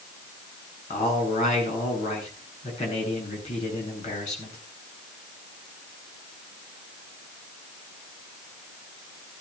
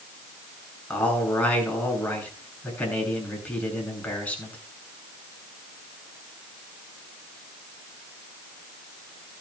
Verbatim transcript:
"All right, all right," the Canadian repeated in embarrassment.